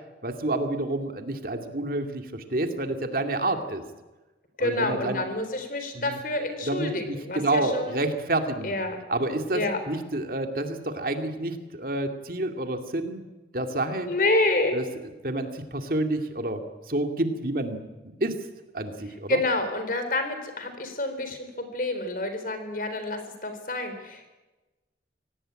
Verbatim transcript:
was du aber wiederum nicht als unhöflich verstehst, weil das ja deine Art ist. Und wenn er Genau, und dann dann muss ich mich mhm, dafür dann musst du entschuldigen, dich was ja genau schon rechtfertigen. ja, Aber ist das ja. nicht äh, das ist doch eigentlich nicht, äh, Ziel oder Sinn der Sache, dass Ne. wenn man sich persönlich oder so gibt, wie man ist an sich, oder? Genau, und da damit habe ich so 'n bisschen Probleme. Leute sagen: „Ja, dann lass es doch sein.“